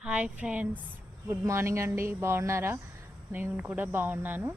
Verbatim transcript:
Hi friends, good morning అండి. బాగున్నారా? నేను కూడా బాగున్నాను.